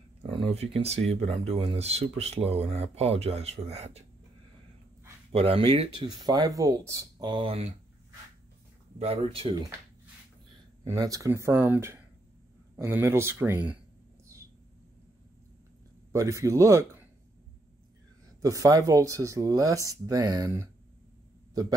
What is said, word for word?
I don't know if you can see, but I'm doing this super slow, and I apologize for that. But I made it to five volts on battery two, and that's confirmed on the middle screen. But if you look, the five volts is less than the